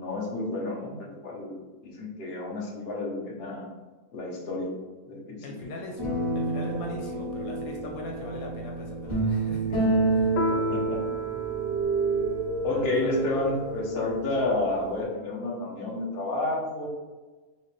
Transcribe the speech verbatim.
No, es muy bueno, ¿no? Tal cual dicen que aún así vale la pena la historia del El principio. final es, el final es malísimo, pero la serie es tan buena que vale la pena presentarla. Ok, Esteban, pues ahorita voy a tener una reunión de trabajo.